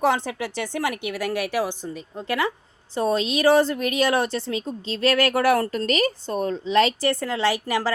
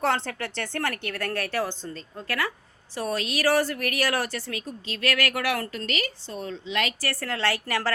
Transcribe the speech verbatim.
Concept వచ్చేసి మనకి ఈ విధంగా అయితే వస్తుంది. ఓకేనా. సో ఈరోజు వీడియోలో వచ్చేసి మీకు గివ్ అవే కూడా ఉంటుంది. సో లైక్ చేసిన లైక్ నెంబర్